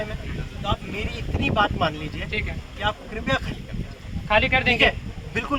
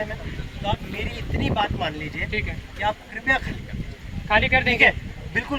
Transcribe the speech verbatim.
तो आप मेरी इतनी बात मान लीजिए, ठीक है, कि आप कृपया खाली कर दीजिए। खाली कर देंगे? बिल्कुल